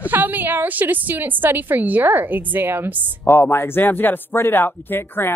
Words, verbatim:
How many hours should a student study for your exams? Oh, my exams, you got to spread it out. You can't cram.